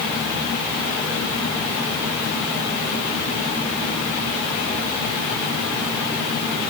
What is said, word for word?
(no speech)